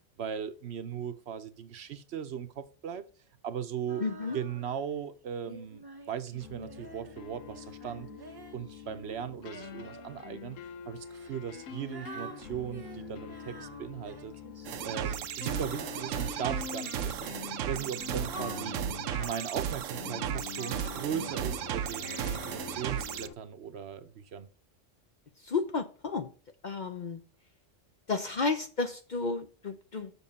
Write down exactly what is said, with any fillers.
weil mir nur quasi die Geschichte so im Kopf bleibt, aber so Mhm. genau, ähm, weiß ich nicht mehr natürlich Wort für Wort, was da stand. Und beim Lernen oder sich irgendwas aneignen, habe ich das Gefühl, dass jede Information, die dann im Text beinhaltet, ähm, super wichtig ist und ich darf es gar nicht vergessen. Ich weiß nicht, ob dann quasi meine Aufmerksamkeit fast schon größer ist bei den Informationsblättern oder Büchern. Super Punkt. Ähm, das heißt, dass du du du